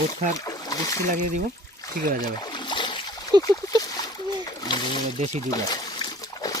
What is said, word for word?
ওঠার বৃষ্টি লাগিয়ে দিব, ঠিক হয়ে যাবে। দেশি দুধ